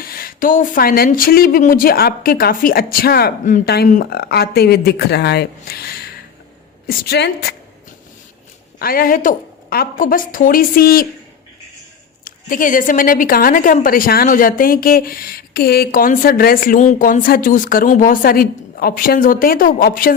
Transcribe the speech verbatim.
तो फाइनेंशियली भी मुझे आपके काफ़ी अच्छा टाइम आते हुए दिख रहा है। स्ट्रेंथ आया है तो आपको बस थोड़ी सी, देखिए जैसे मैंने अभी कहा ना कि हम परेशान हो जाते हैं कि कि कौन सा ड्रेस लूँ, कौन सा चूज़ करूँ, बहुत सारी ऑप्शंस होते हैं, तो ऑप्शंस